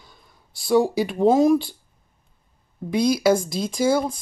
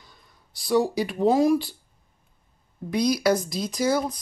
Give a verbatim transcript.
So it won't be as detailed.